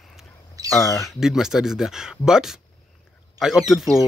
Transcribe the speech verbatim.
uh, did my studies there. But I opted for